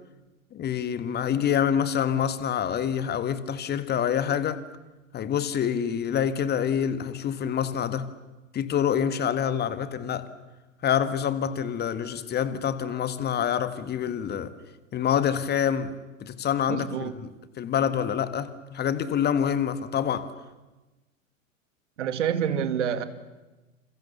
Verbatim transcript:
إيه، ما يجي يعمل مثلا مصنع أو أي أو يفتح شركة أو أي حاجة، هيبص يلاقي كده إيه، هيشوف المصنع ده في طرق يمشي عليها العربيات النقل، هيعرف يظبط اللوجستيات بتاعة المصنع، هيعرف يجيب ال- المواد الخام بتتصنع عندك في مظبوط. ال- في البلد ولا لأ. الحاجات دي كلها مهمة، فطبعا. انا شايف ان